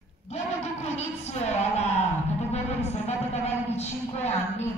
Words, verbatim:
Diamo dunque inizio alla categoria riservata ai cavalli di cinque anni.